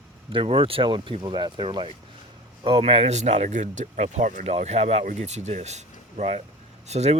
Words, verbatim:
they were telling people that. They were like, oh man, this is not a good apartment dog. How about we get you this, right? So they would